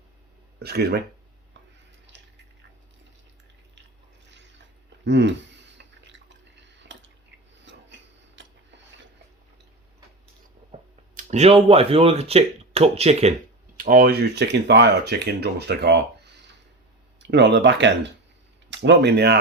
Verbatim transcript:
Excuse me. Mmm. You know what? If you want to chick cook chicken, always use chicken thigh or chicken drumstick, or, you know, the back end. I don't mean the arse.